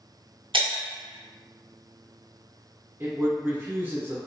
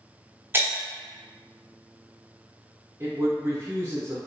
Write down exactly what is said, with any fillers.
It would refuse its